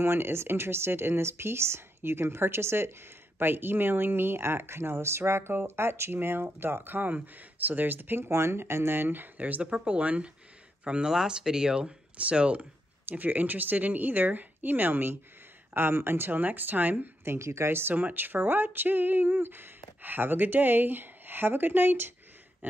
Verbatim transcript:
If anyone is interested in this piece, you can purchase it by emailing me at canelosirocco at gmail dot com. So there's the pink one, and then there's the purple one from the last video. So if you're interested in either, email me. Um, until next time, thank you guys so much for watching. Have a good day. Have a good night.